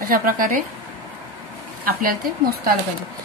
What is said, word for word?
अशा प्रकारे आपल्याला ते मोजता आलं पाहिजे.